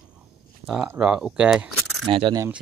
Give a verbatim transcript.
Đó rồi, ok nè, cho anh em xem.